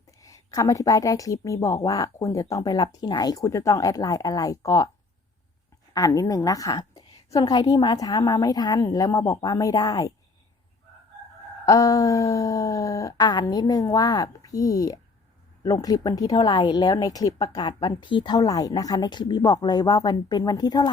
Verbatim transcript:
คำอธิบายใต้คลิปมีบอกว่าคุณจะต้องไปรับที่ไหนคุณจะต้องแอดไลน์อะไรก็อ่านนิดนึงนะคะส่วนใครที่มาช้ามาไม่ทันแล้วมาบอกว่าไม่ได้เอ่ออ่านนิดนึงว่าพี่ลงคลิปวันที่เท่าไหร่แล้วในคลิปประกาศวันที่เท่าไหร่นะคะในคลิปมีบอกเลยว่าวันเป็นวันที่เท่าไหร่